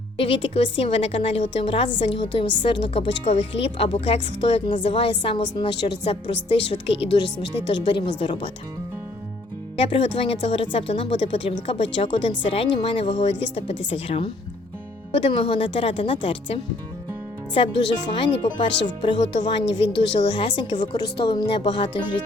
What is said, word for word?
Привітики усім, ви на каналі Готуємо разом. Сьогодні готуємо сирно-кабачковий хліб або кекс, хто як називає. Саме основне, що рецепт простий, швидкий і дуже смачний, тож берімось до роботи. Для приготування цього рецепту нам буде потрібен кабачок, один середній, в мене вагою двісті п'ятдесят грам. Будемо його натирати на терці. Рецепт дуже файний, по-перше, в приготуванні він дуже легесенький, використовуємо небагато інгредієнтів.